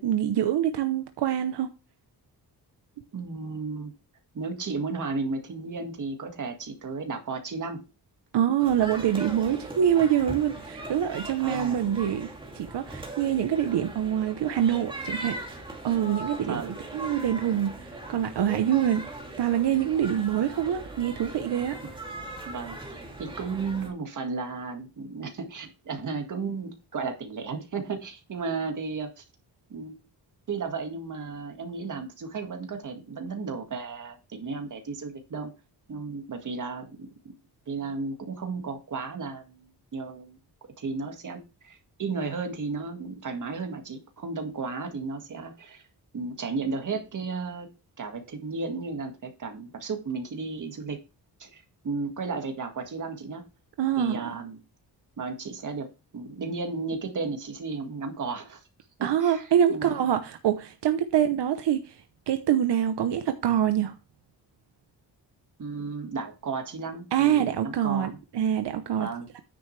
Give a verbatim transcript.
nghỉ dưỡng đi tham quan không? Ừm, nếu chị muốn hòa mình với thiên nhiên thì có thể chị tới đảo Bò Chi Lăng. Ồ, là một địa điểm mới chưa nghe bao giờ luôn. Đúng là ở trong Nam mình thì chỉ có nghe những cái địa điểm ở ngoài ví dụ Hà Nội chẳng hạn. Ừ, những cái địa điểm Vâng. như đền Hùng. Còn lại ở Hải Dương là toàn là nghe những địa điểm mới không á, nghe thú vị ghê á. Vâng, thì cũng một phần là cũng gọi là tỉnh lẻ nhưng mà thì ừm, tuy là vậy nhưng mà em nghĩ là du khách vẫn có thể vẫn vẫn đổ về tỉnh em để đi du lịch đông. Ừm, bởi vì là vì là cũng không có quá là nhiều, thì nó sẽ ít người hơn thì nó thoải mái hơn, mà chỉ không đông quá thì nó sẽ ừm, trải nghiệm được hết cái ờ, cả về thiên nhiên như là cái cảm cảm xúc của mình khi đi du lịch. Ừm, quay lại về đảo Quả Chi Lăng chị nhé, Ờ, thì à, mà chị sẽ được, đương nhiên như cái tên thì chị sẽ đi ngắm cò. à, anh ngắm Nhưng cò mà hả? Ủa, trong cái tên đó thì cái từ nào có nghĩa là cò nhỉ? ừm, đảo Cò Chi Lăng À, thì đảo ngắm cò, cò. à, đảo cò Chi Vâng, Lăng.